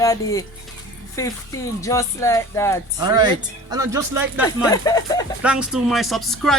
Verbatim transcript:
Daddy, fifteen, just like that. Alright, and just like that, man. Thanks to my subscribers.